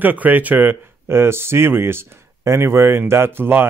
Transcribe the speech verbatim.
Create a, a series anywhere in that line.